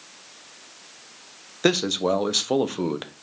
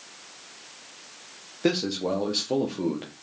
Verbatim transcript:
This as well is full of food.